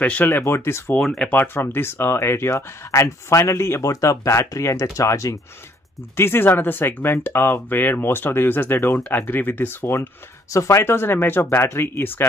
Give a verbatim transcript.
special about this phone apart from this uh, area. And finally, about the battery and the charging. This is another segment uh, where most of the users, they don't agree with this phone. So five thousand milliamp hours of battery is kind